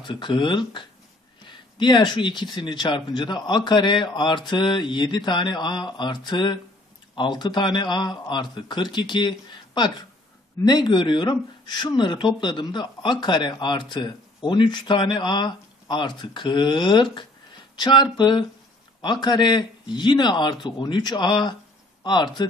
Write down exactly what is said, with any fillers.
kırk. Diğer şu ikisini çarpınca da a kare artı yedi tane a artı altı tane a artı kırk iki. Bak ne görüyorum? Şunları topladığımda a kare artı on üç tane a artı kırk çarpı a kare yine artı on üç a artı